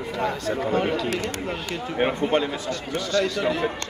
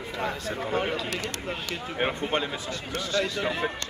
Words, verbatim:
Ça dépend de qui. Et il ne faut pas les mettre sans couleur, parce qu'en fait,